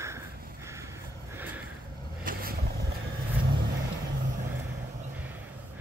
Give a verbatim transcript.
(no speech)